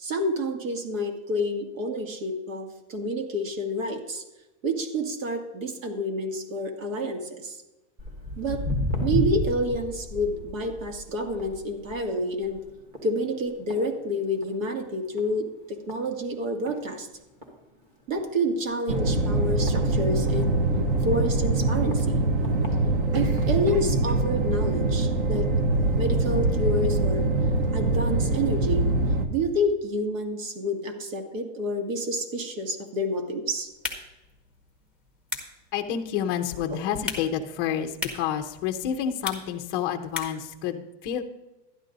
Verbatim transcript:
Some countries might claim ownership of communication rights, which could start disagreements or alliances. But maybe aliens would bypass governments entirely and communicate directly with humanity through technology or broadcast. That could challenge power structures and force transparency. If aliens offered knowledge, like medical cures or advanced energy, do you think humans would accept it or be suspicious of their motives? I think humans would hesitate at first because receiving something so advanced could feel